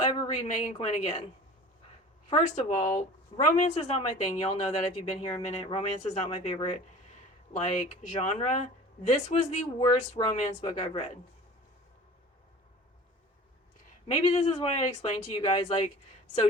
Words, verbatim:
ever read Meghan Quinn again. First of all, romance is not my thing. Y'all know that if you've been here a minute. Romance is not my favorite, like, genre. This was the worst romance book I've read. Maybe this is what I explained to you guys, like, so